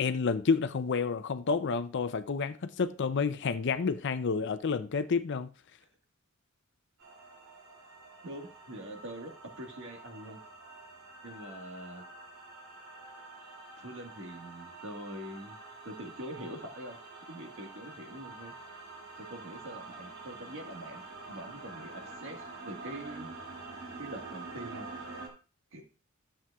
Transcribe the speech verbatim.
N lần trước đã không well rồi, không tốt rồi, không tôi phải cố gắng hết sức tôi mới hàn gắn được hai người ở cái lần kế tiếp đâu. Đúng, giờ tôi rất appreciate anh luôn, nhưng mà thú lên thì tôi tôi từ chối hiểu phải không? Cái việc từ chối hiểu luôn thôi. Tôi không hiểu sao là bạn, tôi cảm giác là bạn vẫn còn bị obsessed từ cái cái đợt đầu tiên.